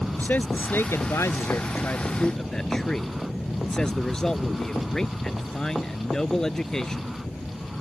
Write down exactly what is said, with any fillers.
It says the snake advises her to try the fruit of that tree. It says the result will be a great and fine and noble education.